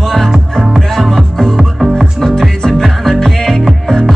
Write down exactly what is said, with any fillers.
Прямо в клуб, внутри тебя наклейка.